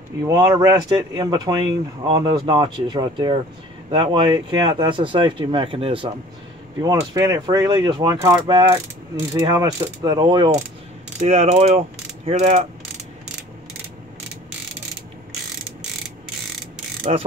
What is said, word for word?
You want to rest it in between on those notches right there. That way it can't, that's a safety mechanism. If you want to spin it freely, just one cock back. You can see how much that, that oil, see that oil? Hear that? That's